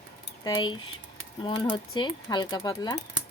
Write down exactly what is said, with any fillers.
তাই মন হচ্ছে হালকা পাতলা